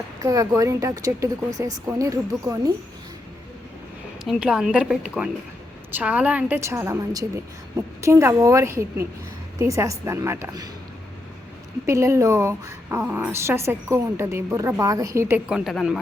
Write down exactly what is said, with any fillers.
చక్కగా గోరింటాకు చెట్టుది కోసేసుకొని రుబ్బుకొని ఇంట్లో అందరు పెట్టుకోండి. చాలా అంటే చాలా మంచిది. ముఖ్యంగా ఓవర్ హీట్ని తీసేస్తుంది అన్నమాట. పిల్లల్లో స్ట్రెస్ ఎక్కువ ఉంటుంది, బుర్ర బాగా హీట్ ఎక్కువ ఉంటుంది అన్నమాట.